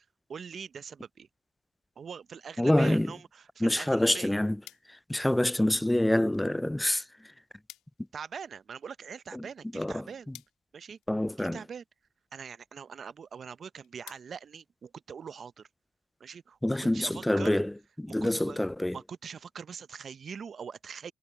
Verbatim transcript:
قُل لي ده سبب إيه؟ هو في الأغلبية والله إنهم في مش حابب أشتم الأغلبية يعني، مش حابب أشتم بس دي عيال. تعبانة، ما أنا باقول لك عيال تعبانة، الجيل آه، تعبان، ماشي، آه الجيل فعلًا. تعبان. أنا يعني أنا أنا أبو أو أنا أبويا كان بيعلّقني وكنت أقول له حاضر، ماشي، وده وما عشان كنتش سوء أفكّر تربية، ده ده ممكن سوء ما ما تربية. كنتش أفكّر بس أتخيّله أو أتخيّل